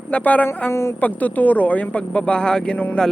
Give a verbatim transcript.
na parang ang pagtuturo o yung pagbabahagi ng